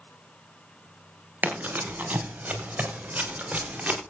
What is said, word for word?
(no speech)